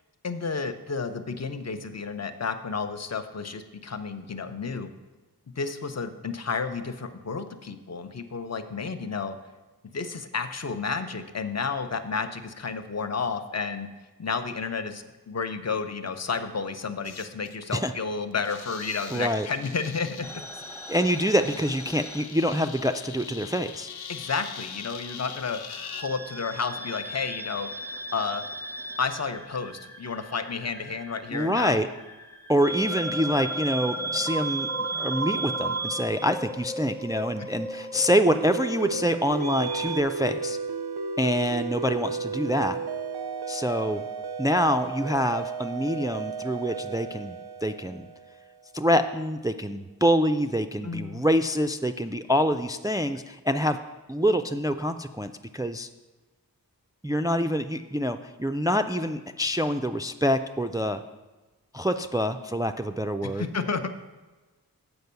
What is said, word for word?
In the the the beginning days of the internet, back when all this stuff was just becoming, you know, new, this was an entirely different world to people, and people were like, "Man, you know, this is actual magic," and now that magic is kind of worn off, and now the internet is where you go to, you know, cyberbully somebody just to make yourself feel a little better for, you know, the next Right. ten minutes. And you do that because you can't you, you don't have the guts to do it to their face. Exactly, you know, you're not gonna pull up to their house and be like, "Hey, you know, uh, I saw your post. You wanna fight me hand to hand right here and now?" Right. Or even be like, you know, see them or meet with them and say, "I think you stink," you know, and and say whatever you would say online to their face. And nobody wants to do that. So now you have a medium through which they can they can threaten, they can bully, they can be Mhm. racist, they can be all of these things and have little to no consequence because you're not even you, you know you're not even showing the respect or the chutzpah, for lack of a better word,